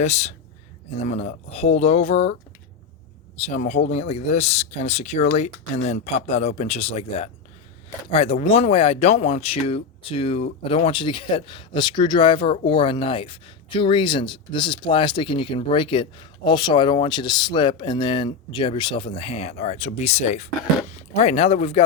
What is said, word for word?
this, and I'm going to hold over. So I'm holding it like this, kind of securely, and then pop that open just like that. All right, the one way I don't want you to, I don't want you to get a screwdriver or a knife. Two reasons. This is plastic and you can break it. Also, I don't want you to slip and then jab yourself in the hand. All right, so be safe. All right, now that we've got